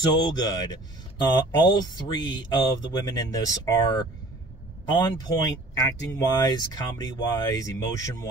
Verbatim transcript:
so good. Uh, all three of the women in this are on point, acting-wise, comedy-wise, emotion-wise.